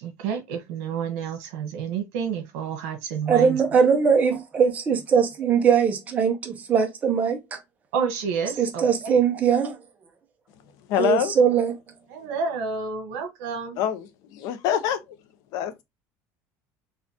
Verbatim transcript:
Okay, if no one else has anything, if all hearts and minds. I don't know, I don't know if, if Sister Cynthia is trying to flash the mic. Oh, she is? Sister okay. Cynthia. Hello? Yes, so like... Hello, welcome. Oh, that's